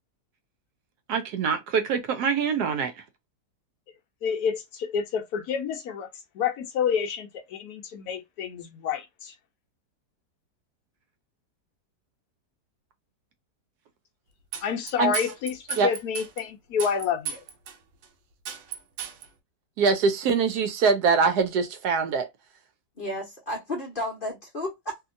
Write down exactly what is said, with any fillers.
I cannot quickly put my hand on it. It's it's a forgiveness and reconciliation to aiming to make things right. I'm sorry. I'm, Please forgive yep. me. Thank you. I love you. Yes, as soon as you said that, I had just found it. Yes, I put it down there too.